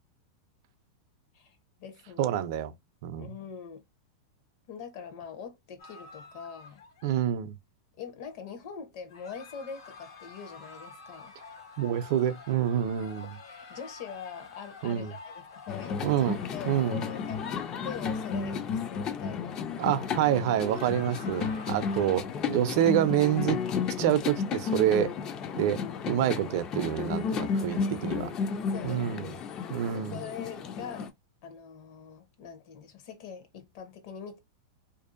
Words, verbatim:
ですね。そうなんだよ。ううん。ん。だからまあ折って切るとか、うん。いなんか日本って燃え袖とかって言うじゃないですか。燃え袖。うんうんうん。女子はあ、あるじゃないですか。この辺うん。ちゃんと、うん。なんか手をそれで隠すみたいな。あ、はいはい、わかります。あと、女性がメンズ着ちゃうときって、それでうまいことやってるよね、なんとなく雰囲気的には。そうです。うん。うそん。れが、あのーなんて言うんでしょう、世間一般的に見